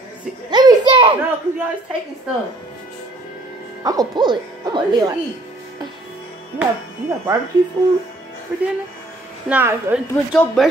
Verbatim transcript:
See, let me see. No, because you always taking stuff. I'm gonna pull it. I'm gonna leave it. You have you have barbecue food for dinner? Nah, but your birthday.